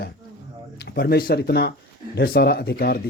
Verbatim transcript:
परमेश्वर इतना ढेर सारा अधिकार दिया।